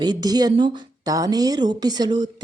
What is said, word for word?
ವಿಧಿಯನ್ನು ತಾನೇ ರೂಪಿಸಲು